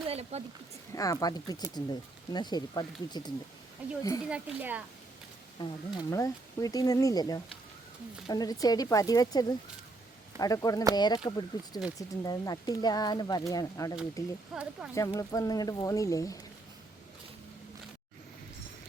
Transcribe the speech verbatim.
ആ പതിപ്പിച്ചിട്ടുണ്ട്. എന്നാൽ ശരി, പതിപ്പിച്ചിട്ടുണ്ട്. അത് നമ്മൾ വീട്ടിൽ നിന്നില്ലല്ലോ, അന്നൊരു ചെടി പതിവെച്ചത് അവിടെ കൊടുന്ന് വേരൊക്കെ പിടിപ്പിച്ചിട്ട് വെച്ചിട്ടുണ്ട്. അത് നട്ടില്ല എന്ന് പറയാണ് അവിടെ വീട്ടിൽ. പക്ഷെ നമ്മളിപ്പോൾ ഒന്നും ഇങ്ങോട്ട് പോകുന്നില്ലേ.